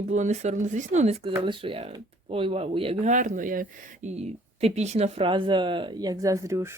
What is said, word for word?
було не соромно. Звісно, вони сказали, що я, ой, вау, як гарно, я... і типічна фраза, як заздрю